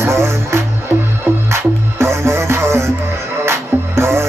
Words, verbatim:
mind.